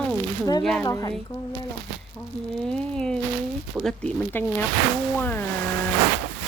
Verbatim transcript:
ถึงยาเราหันกล้องแม่เราปกติมันจะงับด้วย